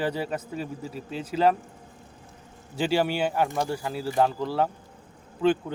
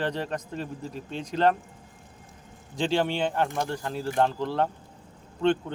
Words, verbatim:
রাজার কাছ থেকে বিদ্যুৎটি পেয়েছিলাম, যেটি আমি আপনাদের সান্নিধ্যে দান করলাম, প্রয়োগ করে